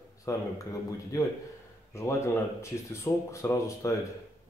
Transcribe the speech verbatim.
Сами, когда будете делать, желательно чистый сок сразу ставить